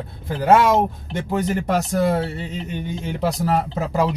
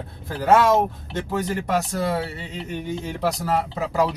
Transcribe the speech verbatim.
Federal, depois ele passa, ele, ele passa para